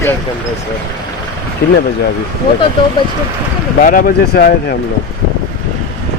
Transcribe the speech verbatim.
क्या चल रहा है सर? कितने बजे अभी? वो तो दो बजे, बारह बजे से आए थे हम लोग।